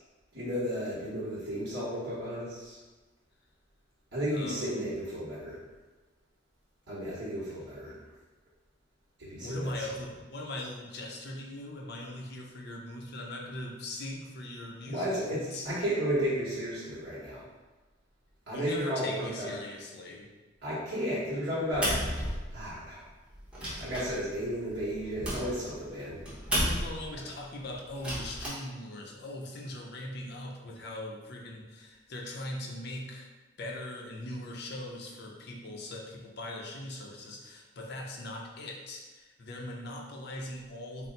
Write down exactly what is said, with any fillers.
Do you know the, do you know the theme song of Pocahontas? I think if you sing that, you'll feel better. I mean, I think you'll feel better. If you sing what am I? What am I, a little jester to you? Am I only here for your amusement? I'm not going to sing for your music. Well, it's, it's, I can't really take you seriously right now. I you never take me seriously. I can't. Because we're talking about, I don't know. Like I said, it's alien invasion. It's always something, man. People are always talking about, oh, the streaming wars. Oh, things are ramping up with how freaking they're trying to make better and newer shows for people so that people buy their streaming services. But that's not it. They're monopolizing all